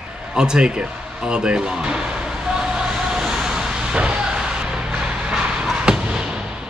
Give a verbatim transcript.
I'll take it all day long.